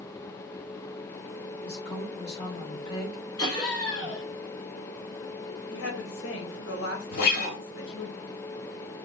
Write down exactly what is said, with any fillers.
This poem was sung on the pig. You had to sing the last sentence that you